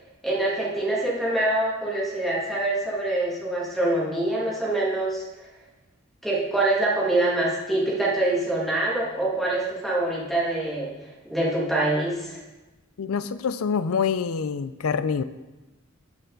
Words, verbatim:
En Argentina siempre me ha dado curiosidad saber sobre su gastronomía, más o menos, que, cuál es la comida más típica, tradicional, o, o cuál es tu favorita de, de tu país. Y nosotros somos muy carnívoros.